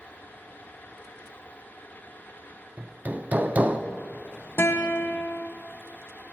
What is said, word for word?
(no speech)